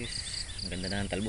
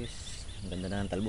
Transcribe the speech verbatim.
Ang ganda na ng talbo.